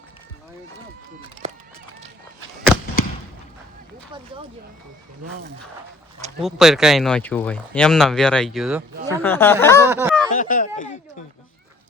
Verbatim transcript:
ઉપર કઈ ન છું ભાઈ, એમના વેરાઈ ગયું તો